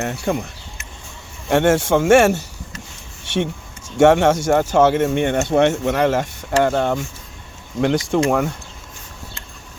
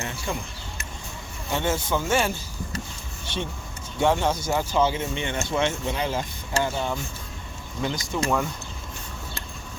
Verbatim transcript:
Man, come on. And then from then, she got in the house, she started targeting me, and that's why when I left at um, Minister One,